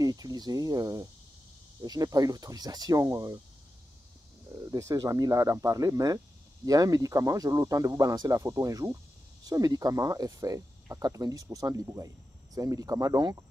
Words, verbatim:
utilisé. Euh, je n'ai pas eu l'autorisation euh, de ces amis-là d'en parler, mais il y a un médicament, j'aurai le temps de vous balancer la photo un jour. Ce médicament est fait à quatre-vingt-dix pour cent de l'ibogaïne. C'est un médicament donc